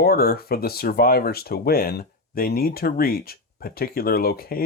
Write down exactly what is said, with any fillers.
In order for the survivors to win, they need to reach particular locations